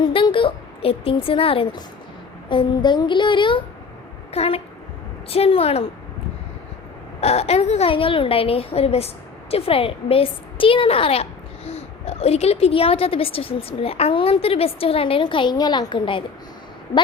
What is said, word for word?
എന്തെങ്കിലും എത്തിങ്സ് എന്ന് പറയുന്നത് എന്തെങ്കിലും ഒരു കണക്ഷൻ വേണം. എനിക്ക് കഴിഞ്ഞ പോലെ ഉണ്ടായിന് ഒരു ബെസ്റ്റ് ഫ്രണ്ട്, ബെസ്റ്റി എന്ന് പറയാം, ഒരിക്കലും പിരിയാൻ പറ്റാത്ത ബെസ്റ്റ് ഫ്രണ്ട്സ് ഉണ്ടല്ലേ, അങ്ങനത്തെ ഒരു ബെസ്റ്റ് ഫ്രണ്ടായിരുന്നു കഴിഞ്ഞ പോലെ എനിക്ക് ഉണ്ടായത്.